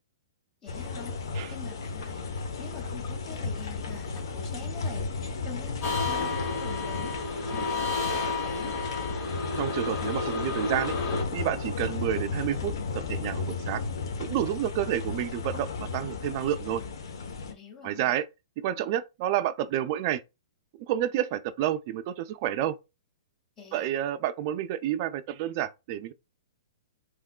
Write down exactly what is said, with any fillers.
Vậy đó thôi, nhưng mà bạn ơi, nếu mà không có cái thời gian mà tập buổi sáng đó bạn, trong cái trong trường hợp nếu mà không có nhiều thời gian ấy, thì bạn chỉ cần mười đến hai mươi phút tập nhẹ nhàng vào buổi sáng cũng đủ giúp cho cơ thể của mình được vận động và tăng thêm năng lượng rồi. mình hiểu rồi. Ngoài ra ấy, thì quan trọng nhất đó là bạn tập đều mỗi ngày, cũng không nhất thiết phải tập lâu thì mới tốt cho sức khỏe đâu. Vậy, Vậy à, bạn có muốn mình gợi ý vài bài tập đơn giản để mình